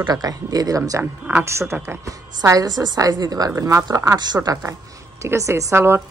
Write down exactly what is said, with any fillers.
টাকায় দিয়ে দিলাম জান, আটশো টাকায়। সাইজ আছে, সাইজ নিতে পারবেন মাত্র আটশো টাকায়, ঠিক আছে। সালোয়ার